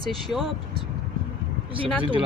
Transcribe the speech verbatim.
oitenta e oito, vim na turma.